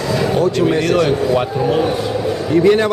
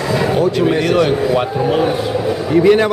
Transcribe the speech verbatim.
ocho meses. En cuatro módulos. Y viene